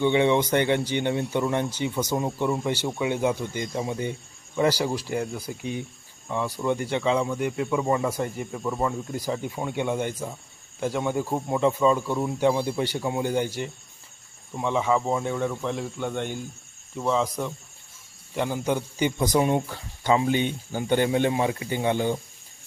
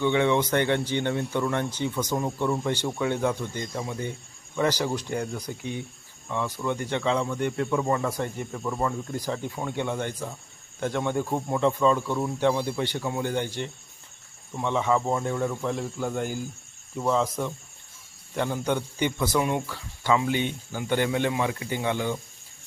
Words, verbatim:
वेगवेगळ्या व्यावसायिकांची नवीन तरुणांची फसवणूक करून पैसे उकळले जात होते। त्यामध्ये बऱ्याचशा गोष्टी आहेत, जसं की सुरुवातीच्या काळामध्ये पेपर बॉन्ड असायचे, पेपर बॉन्ड विक्रीसाठी फोन केला जायचा, त्याच्यामध्ये खूप मोठा फ्रॉड करून त्यामध्ये पैसे कमवले जायचे। तुम्हाला हा बॉन्ड एवढ्या रुपयाला विकला जाईल किंवा असं। त्यानंतर ती फसवणूक थांबली, नंतर एम एल एम मार्केटिंग आलं,